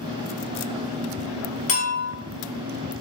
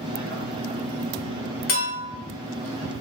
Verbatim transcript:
(no speech)